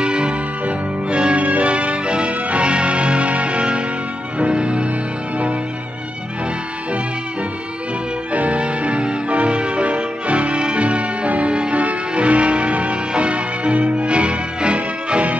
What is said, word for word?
(no speech)